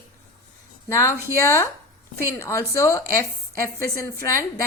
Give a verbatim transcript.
Now here fin also F, F is in front, then